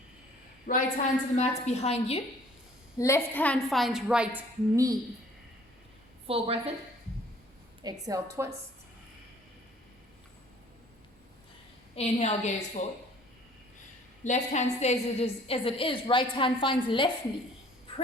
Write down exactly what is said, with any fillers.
Right hand to the mat behind you. Left hand finds right knee. Full breath in. Exhale, twist. Inhale, gaze forward. Left hand stays as it is, as it is. Right hand finds left knee.